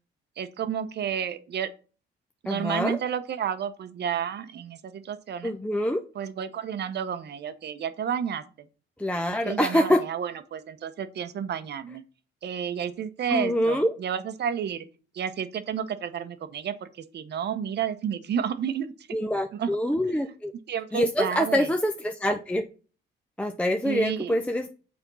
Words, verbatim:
Es como que yo Ajá. normalmente lo que hago, pues, ya en esas situaciones, Ujú. pues, voy coordinando con ella, okey, ¿ya te bañaste? Claro. Okey, ya me bañé. Ah, bueno, pues, entonces pienso en bañarme. Eh, ¿ya hiciste esto? Ujú. ¿Ya vas a salir? Y así es que tengo que tratarme con ella, porque si no, mira, definitivamente no, Imagínate. siempre Y es eso hasta eso tarde. es estresante. Hasta eso diría que puede Sí. ser es